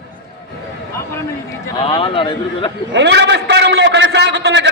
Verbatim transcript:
మూడవ స్థానంలో కొనసాగుతున్న